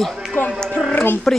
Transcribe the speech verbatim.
Compré. Compré.